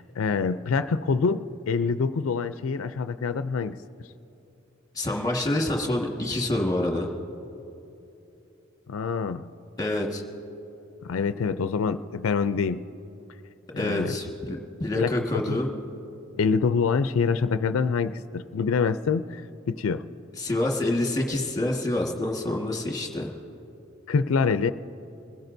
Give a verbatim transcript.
Ee, plaka kodu elli dokuz olan şehir aşağıdakilerden hangisidir? Sen başladıysan son iki soru bu arada. Aa, Evet. evet evet o zaman ben öndeyim. Ee, Evet. Plaka plaka kodu elli dokuz olan şehir aşağıdakilerden hangisidir? Bunu bilemezsen bitiyor. Sivas elli sekiz ise Sivas'tan sonrası işte. Kırklareli,